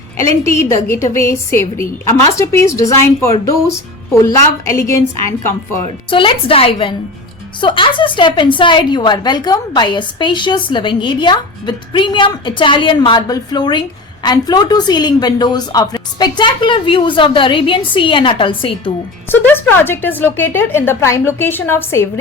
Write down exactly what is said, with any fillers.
L and T The Getaway Savory, a masterpiece designed for those who love elegance and comfort. So let's dive in. So as you step inside, you are welcomed by a spacious living area with premium Italian marble flooring and floor-to-ceiling windows offering spectacular views of the Arabian Sea and Atal Setu. So this project is located in the prime location of Savory,